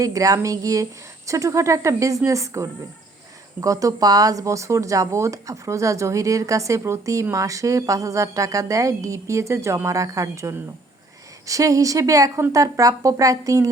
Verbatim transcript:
গ্রামে গিয়ে ছোটোখাটো একটা বিজনেস করবে। গত পাঁচ বছর যাবৎ আফরোজা জহিরের কাছে প্রতি মাসে পাঁচ হাজার টাকা দেয় ডিপিএসে জমা রাখার জন্য। সে হিসেবে এখন তার প্রাপ্য প্রায় তিন